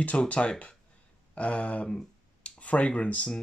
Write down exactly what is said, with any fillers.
type um, fragrance, and